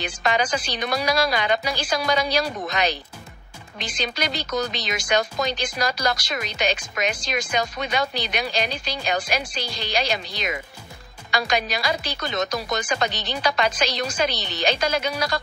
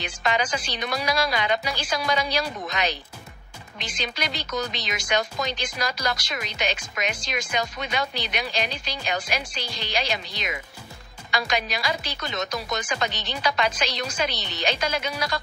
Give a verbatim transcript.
is para sa sinumang nangangarap ng isang marangyang buhay. Be simple, be cool, be yourself. Point is not luxury to express yourself without needing anything else and say, hey, I am here. Ang kanyang artikulo tungkol sa pagiging tapat sa iyong sarili ay talagang nakakatawa.